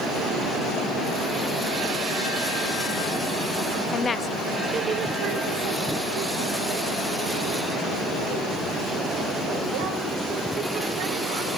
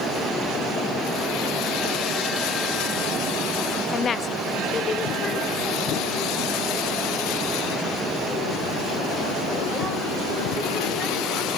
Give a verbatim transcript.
And master.